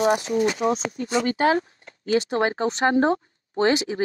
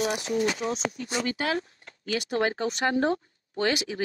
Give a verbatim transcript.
toda su, todo su ciclo vital y esto va a ir causando pues